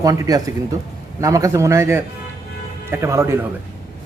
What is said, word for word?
Quantity আছে কিন্তু, না আমার কাছে মনে হয় যে একটা ভালো ডিল হবে।